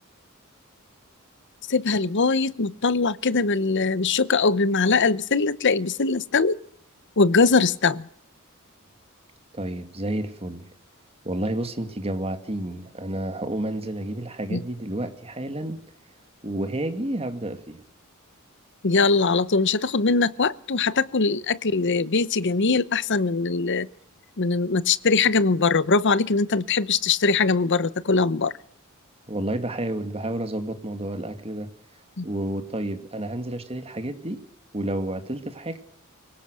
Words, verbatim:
سيبها لغاية ما تطلع كده بال- بالشوكة أو بالمعلقة البسلة، تلاقي البسلة استوت والجزر استوى. طيب زي الفل. والله بصي انتي جوعتيني، انا هقوم انزل اجيب الحاجات دي دلوقتي حالا، وهاجي هبدأ فيها. يلا على طول، مش هتاخد منك وقت، وهتاكل أكل بيتي جميل أحسن من ال... من ما تشتري حاجة من بره. برافو عليك إن أنت ما بتحبش تشتري حاجة من بره، تاكلها من بره. والله بحاول بحاول اظبط موضوع الاكل ده. وطيب انا هنزل اشتري الحاجات دي، ولو عطلت في حاجة